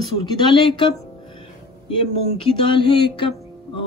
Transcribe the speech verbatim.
मसूर की दाल है एक कप, ये मूंग की दाल है एक कप,